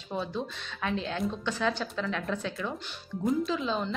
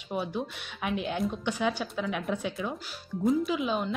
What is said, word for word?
మర్చిపోవద్దు. అండ్ ఇంకొకసారి చెప్తానండి అడ్రస్ ఎక్కడో, గుంటూరులో ఉన్న